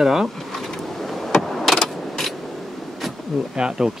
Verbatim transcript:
đó. Ủa, à, đồ